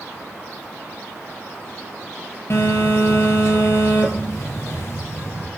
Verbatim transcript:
(no speech)